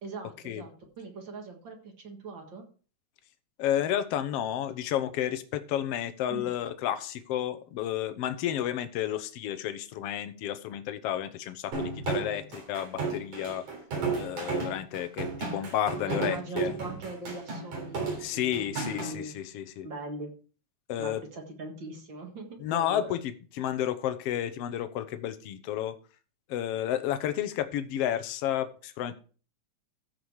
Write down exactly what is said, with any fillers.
Esatto, Okay. esatto. Quindi in questo caso è ancora più accentuato? Ehm, in realtà no, diciamo che rispetto al Mh. metal classico, uhm, mantiene ovviamente lo stile, cioè gli strumenti, la strumentalità, ovviamente c'è un sacco di chitarra elettrica, batteria, uhm, veramente che ti bombarda le Immagino tipo orecchie. anche degli assoli Sì, sì, sì, sì, sì, sì. belli, ma Uhm apprezzati tantissimo dalla No, e poi loro. ti ti manderò qualche ti manderò qualche bel titolo. Uhm, la la caratteristica più diversa sicuramen